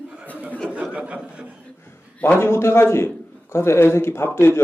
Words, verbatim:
많이 못해가지. 가서 애새끼 밥도 해줘.